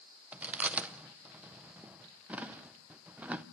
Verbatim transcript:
(no speech)